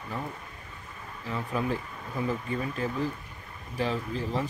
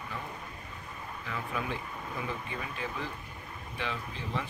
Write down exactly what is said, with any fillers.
Now uh, from the from the given table, the one